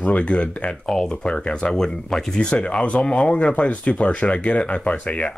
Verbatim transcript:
really good at all the player counts. I wouldn't, like if you said I was only going to play this two player, should I get it? I'd probably say yeah.